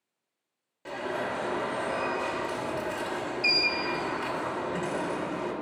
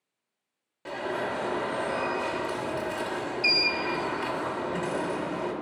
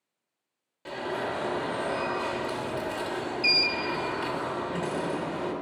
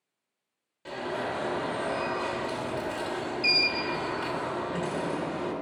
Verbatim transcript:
(no speech)